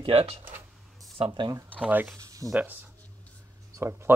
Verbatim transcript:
get something like this. So I plug